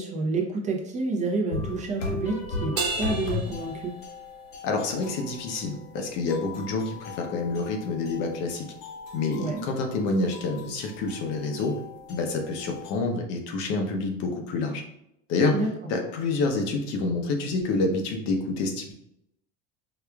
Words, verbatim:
Sur l'écoute active, ils arrivent à toucher un public qui n'est pas déjà convaincu. Alors c'est vrai que c'est difficile, parce qu'il y a beaucoup de gens qui préfèrent quand même le rythme des débats classiques. Mais ouais. Quand un témoignage calme circule sur les réseaux, bah, ça peut surprendre et toucher un public beaucoup plus large. D'ailleurs, tu as plusieurs études qui vont montrer, tu sais, que l'habitude d'écouter ce type